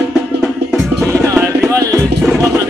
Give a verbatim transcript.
Y nada, el rival jugó a